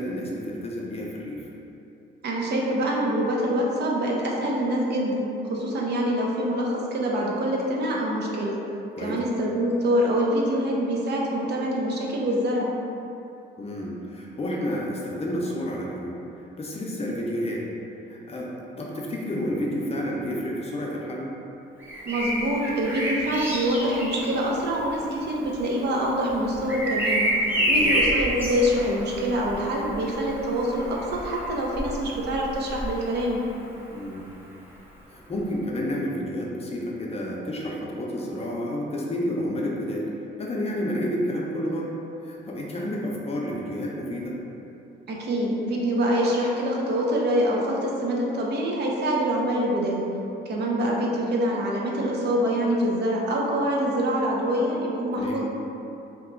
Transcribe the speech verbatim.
الناس اللي تلتزم بيها في الريف؟ أنا شايفة بقى إن جروبات الواتساب بقت أسهل للناس جدًا، خصوصًا يعني لو في ملخص كده بعد كل اجتماع أو مشكلة، كمان كويس. استخدام الصور أو الفيديوهات بيساعد في متابعة المشاكل والزرع. إمم. هو إحنا استخدمنا الصور على الجروب، بس لسه الفيديوهات. آآ طب تفتكري هو الفيديو فعلًا بيفرق في سرعة الحل؟ مضبوط، الفيديو فعلًا بيوضح المشكلة أسرع وناس كتير بتلاقيه بقى أوضح من الصور كمان، فيديو قصير كده يشرح المشكلة أو الحل بيخلي التواصل أبسط حتى لو في ناس مش بتعرف تشرح بالكلام. إمم. ممكن كمان نعمل فيديوهات بسيطة كده تشرح خطوات الزراعة أو التسميد للعمال الجداد، بدل يعني ما نعيد الكلام كل مرة. طب أنتِ عندِك أفكار لفيديوهات مفيدة؟ أكيد فيديو بقى يشرح كده خطوات الري أو خلط السماد الطبيعي هيساعد العمال الجداد، كمان بقى فيديو كده عن علامات الإصابة يعني في الزرع أو قواعد الزراعة العضوية يكون محفوظ أيوه.